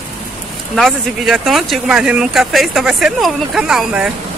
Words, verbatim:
Nossa, esse vídeo é tão antigo, mas a gente nunca fez, então vai ser novo no canal, né?